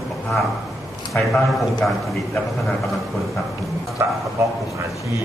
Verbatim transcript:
สุขภาพภายใต้โครงการผลิตและพัฒนากำลังพลสนับสนุนทักษะเฉพาะกลุ่มอาชีพ